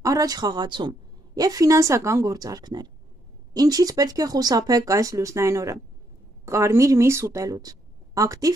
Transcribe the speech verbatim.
առաջ խաղացում և ֆինանսական գործարքներ։ Ինչից պետք է խուսափեք այս լուսնային օրը։ Կարմիր միս ուտելուց, ակտիվ